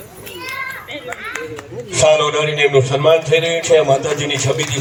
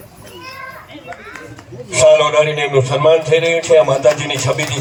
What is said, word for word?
સારો ડરીને એમનું સન્માન થઈ રહ્યું છે. માતાજીની છબી